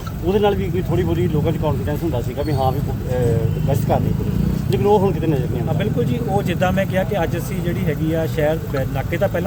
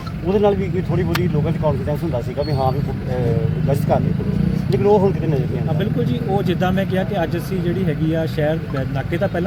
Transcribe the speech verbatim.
ਉਹਦੇ ਨਾਲ ਵੀ ਕੋਈ ਥੋੜ੍ਹੀ ਬਹੁਤੀ ਲੋਕਾਂ 'ਚ ਕੌਨਫੀਡੈਂਸ ਹੁੰਦਾ ਸੀਗਾ ਵੀ ਹਾਂ ਵੀ ਗਸ਼ਤ ਕਰ ਲਈ, ਲੇਕਿਨ ਉਹ ਹੁਣ ਕਿਤੇ ਨਜ਼ਰ ਨਹੀਂ ਆਉਂਦਾ। ਬਿਲਕੁਲ ਜੀ, ਉਹ ਜਿੱਦਾਂ ਮੈਂ ਕਿਹਾ ਕਿ ਅੱਜ ਅਸੀਂ ਜਿਹੜੀ ਹੈਗੀ ਆ ਸ਼ਹਿਰ ਨਾਕੇ ਤਾਂ ਪਹਿਲਾਂ